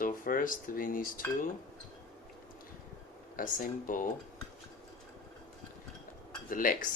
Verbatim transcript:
So first we need to assemble the legs.